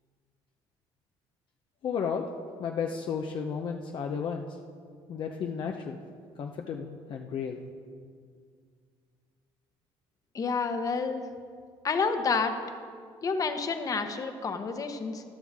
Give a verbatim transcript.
Overall, my best social moments are the ones that feel natural, comfortable, and real. Yeah, well, I love that you mentioned natural conversations